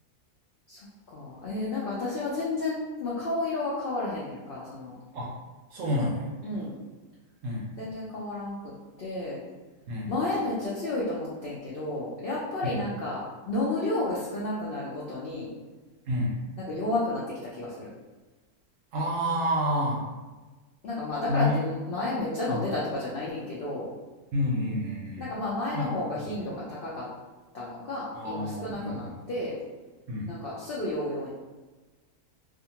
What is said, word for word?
そっか。えー、なんか私は全然、まあ、顔色は変わらへんねんか、その、そうなんや。うん、全然変わらんくって、うん。前めっちゃ強いと思ってんけど、やっぱりなんうん。か飲む量が少なくなるごとに、うん。なんか弱くなってきた気がする。あなんかまあだあ、からって飲み、前めっちゃ飲んでたとかじゃないねんけど、うんうんうんうん。なんかまあ前のま方が頻度が高かったのがあ、今少なくなっあて、うん。なんかすぐ酔うように